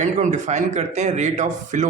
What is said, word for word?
को हम डिफाइन करते हैं रेट ऑफ फ्लो